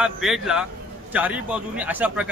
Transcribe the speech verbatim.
बेडला चारही बाजूनी अशा प्रकारे